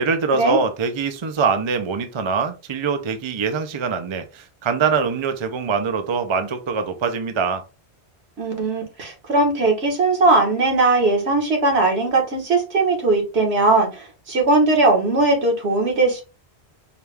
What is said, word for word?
예를 그래? 들어서 대기 순서 안내 모니터나 진료 대기 예상 시간 안내, 간단한 음료 제공만으로도 만족도가 높아집니다. 음, 그럼 대기 순서 안내나 예상 시간 알림 같은 시스템이 도입되면 직원들의 업무에도 도움이 될 수